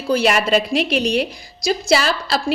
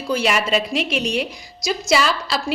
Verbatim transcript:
को याद रखने के लिए चुपचाप अपनी